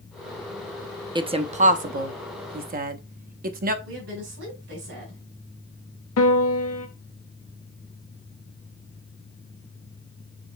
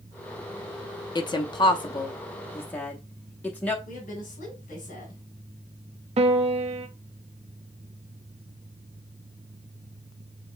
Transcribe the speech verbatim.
It's impossible, he said. It's no... We have been asleep, they said.